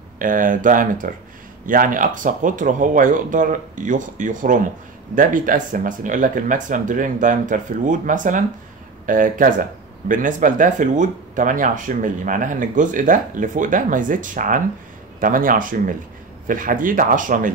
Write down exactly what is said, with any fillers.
diameter، يعني اقصى قطر هو يقدر يخرمه. ده بيتقسم مثلا يقول لك الماكسيمم دريلنج دايمتر في الوود مثلا كذا، بالنسبه لده في الوود تمانية وعشرين مللي، معناها ان الجزء ده اللي فوق ده ما يزيدش عن تمانية وعشرين مللي. في الحديد عشرة مللي.